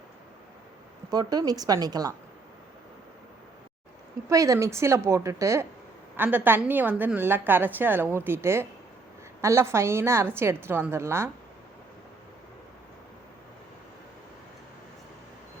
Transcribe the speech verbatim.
போட்டு மிக்ஸ் பண்ணிக்கலாம். இப்போ இதை மிக்சியில் போட்டுட்டு அந்த தண்ணியை வந்து நல்லா கரைச்சி அதில் ஊற்றிட்டு நல்லா ஃபைனாக அரைச்சி எடுத்துகிட்டு வந்துடலாம்.